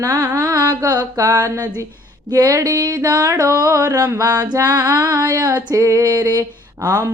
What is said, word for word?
નાગ કાનજી ગેડી દડો રમવા જાય છે રે.